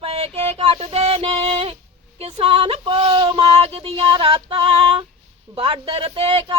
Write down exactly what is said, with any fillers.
ਪੈ ਕੇ ਕੱਟਦੇ ਨੇ ਕਿਸਾਨ ਕੋ ਮਾਗ ਦੀਆਂ ਰਾਤਾਂ ਬਾਰਡਰ ਤੇ